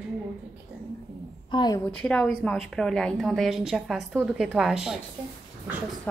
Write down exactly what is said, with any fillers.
O outro aqui também tem. Ah, eu vou tirar o esmalte pra olhar, então hum. daí a gente já faz tudo, o que tu acha? Pode ser. Deixa eu só...